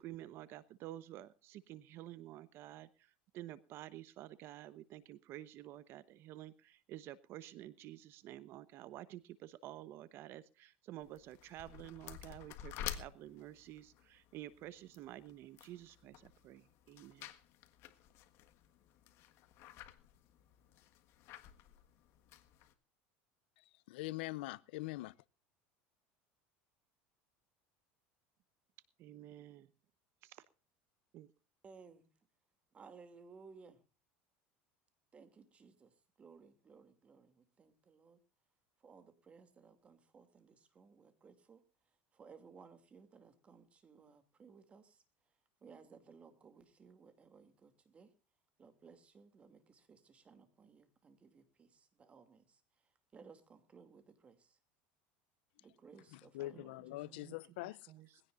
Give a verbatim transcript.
agreement, Lord God, for those who are seeking healing, Lord God, within their bodies, Father God. We thank and praise you, Lord God, that healing is their portion in Jesus' name, Lord God. Watch and keep us all, Lord God, as some of us are traveling, Lord God. We pray for traveling mercies. In your precious and mighty name, Jesus Christ, I pray. Amen. Amen, ma. Amen, ma. Amen. Amen. Hallelujah. Thank you, Jesus. Glory, glory, glory. We thank the Lord for all the prayers that have gone forth in this room. We are grateful for every one of you that has come to uh, pray with us. We ask that the Lord go with you wherever you go today. Lord bless you. Lord make his face to shine upon you and give you peace by all means. Let us conclude with the grace. The grace of our Lord, Lord Jesus Christ,